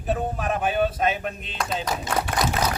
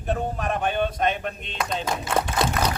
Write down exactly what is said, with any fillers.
કરું મારા ભાઈઓ સાહેબંદગી સાહેબ